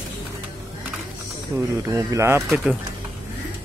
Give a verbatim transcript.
Tuh, tuh, tuh mobil apa tuh?